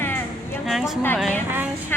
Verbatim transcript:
Hang semua eh. Hang